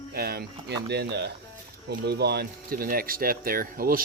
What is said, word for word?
um, and then uh, we'll move on to the next step there. We'll